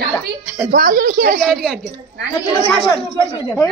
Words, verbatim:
Happy? Bağırıyor ki. Hadi hadi hadi.